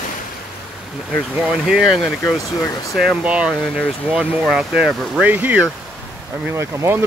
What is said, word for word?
There's one here, and then it goes to like a sandbar, and then there's one more out there. But right here, I mean, like I'm on the